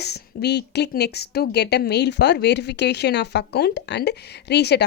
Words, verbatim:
we click next to get a mail for verification of account and reset